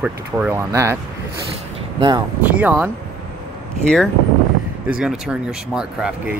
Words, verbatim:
quick tutorial on that. Now, key on here is going to turn your SmartCraft gauge